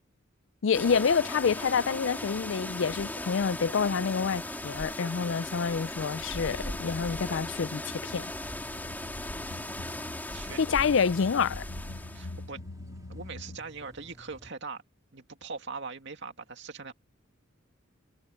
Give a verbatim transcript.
也也没有差别太大，但是呢，肯定得也是同样的得抱它那个外壳，然后呢，相当于说是，然后你再把雪梨切片，可以加一点银耳。我我每次加银耳，它一颗又太大，你不泡发吧，又没法把它撕成两。